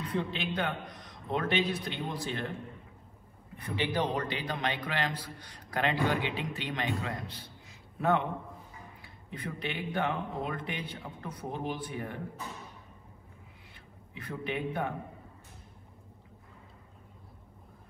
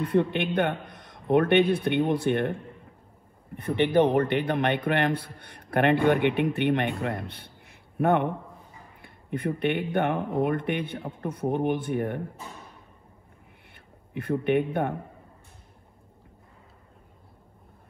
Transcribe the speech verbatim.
If you take the voltage is three volts here, if you take the voltage, the microamps current, you are getting three microamps. Now if you take the voltage up to four volts here, if you take the